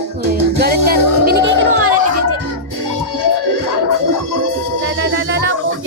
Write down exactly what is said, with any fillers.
Galit ka. Binigay ka nung nga natin. La la la la la.